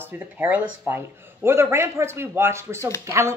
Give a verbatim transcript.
through the perilous fight, or the ramparts we watched were so gallantly